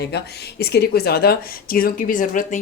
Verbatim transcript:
इसके लिए कोई ज़्यादा चीज़ों की भी ज़रूरत नहीं